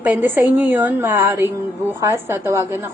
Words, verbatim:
Depende sa inyo yun, maaaring bukas tatawagan ako